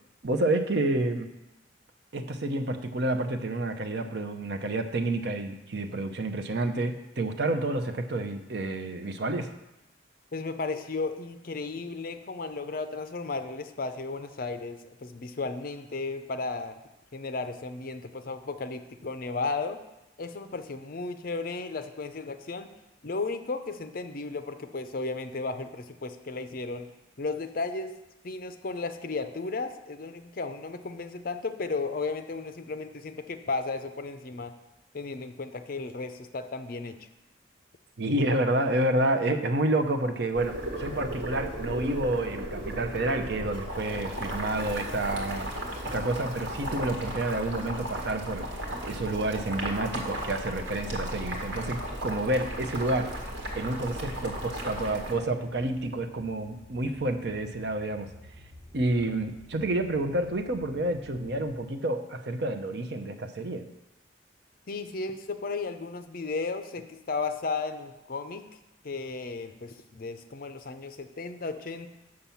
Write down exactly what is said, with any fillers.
Vos sabés que esta serie en particular, aparte de tener una calidad, produ- una calidad técnica y, y de producción impresionante, ¿te gustaron todos los efectos de- eh, visuales? Pues me pareció increíble cómo han logrado transformar el espacio de Buenos Aires, pues visualmente para generar ese ambiente pues apocalíptico nevado. Eso me pareció muy chévere, las secuencias de acción. Lo único que es entendible porque pues obviamente bajo el presupuesto que la hicieron, los detalles finos con las criaturas es lo único que aún no me convence tanto, pero obviamente uno simplemente siente que pasa eso por encima, teniendo en cuenta que el resto está tan bien hecho. Y es verdad, es verdad, es, es muy loco porque, bueno, yo en particular no vivo en Capital Federal, que es donde fue filmado esta, esta cosa, pero sí tuve la oportunidad de algún momento pasar por esos lugares emblemáticos que hace referencia a la serie, ¿viste? Entonces, como ver ese lugar en un contexto post- post-apocalíptico es como muy fuerte de ese lado, digamos. Y mm, yo te quería preguntar, ¿tuviste oportunidad de chusmear un poquito acerca del origen de esta serie? Sí, sí, he visto por ahí algunos videos, sé que está basada en un cómic que pues es como de los años setenta ochenta